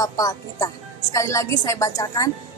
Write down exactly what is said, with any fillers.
Bapa kita. Sekali lagi saya bacakan,